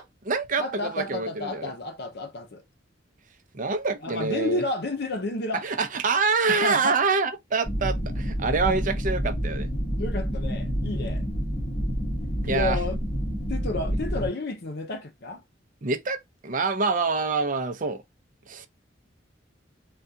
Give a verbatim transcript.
なんかあったことだけ覚えてるんだよ。あったあったあったはず。なんだっけね。デンデラデンデラデンデラ。あああったあった。あれはめちゃくちゃ良かったよね。良かったね。いいね。いやテトラテトラ唯一のネタ曲か。ネタまあまあまあまあまあまあそう。